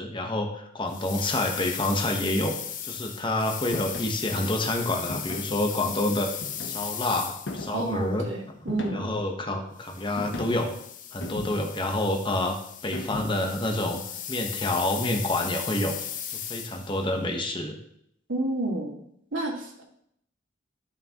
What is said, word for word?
然后广东菜、北方菜也有，就是它会有一些很多餐馆啊，比如说广东的烧腊、烧鹅，然后烤烤鸭都有，很多都有。然后呃，北方的那种面条面馆也会有，非常多的美食。哦，那